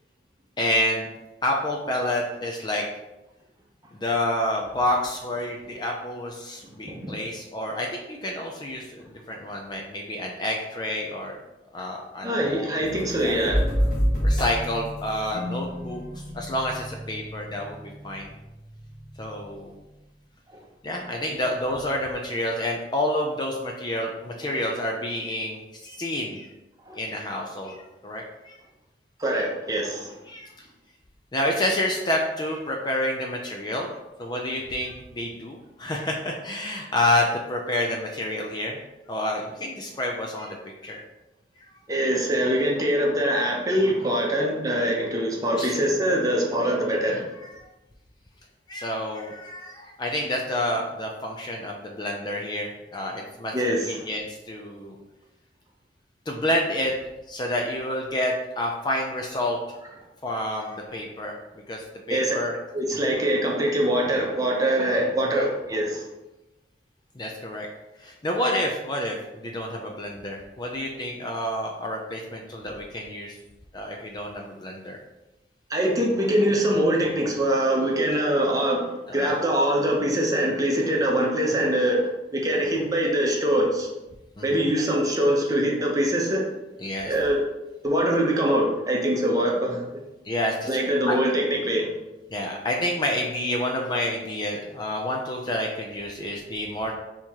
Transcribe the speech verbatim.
And apple pellet is like the box where the apple was being placed, or I think you can also use a different one, may- maybe an egg tray or uh, an I, I old think so, yeah. recycled uh, notebooks. As long as it's a paper, that will be fine. So yeah, I think that those are the materials, and all of those material materials are being seen in a household, correct? Correct, yes. Now it says here step two, preparing the material. So what do you think they do uh, to prepare the material here? Or you can describe what's on the picture. Yes, uh, we can tear up the apple cotton uh, into small pieces. Uh, the smaller, the better. So I think that's the the function of the blender here. Uh, it's much Yes, convenience to to blend it so that you will get a fine result from the paper, because the yes. paper. It's like a completely water, water, uh, water. Yes. That's correct. Now, what if what if they don't have a blender? What do you think uh, a replacement tool that we can use uh, if we don't have a blender? I think we can use some old techniques. Uh, we can uh, uh, Uh-huh. grab the all the pieces and place it in uh, one place, and uh, we can hit by the stones. Maybe use Mm-hmm. some stones to hit the pieces. Uh, Yes. the water will become out. I think so. Uh, Yes. That's, like the, the I, old technique way. yeah, I think my idea, one of my idea, uh, one tool that I could use is the mort